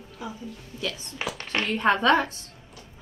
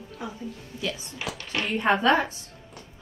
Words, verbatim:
Oh, yes, so you have that.